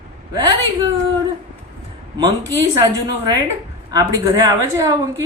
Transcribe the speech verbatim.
Very good. Monkey સાંજુનો friend આપણી ઘરે આવે છે. આ મંકી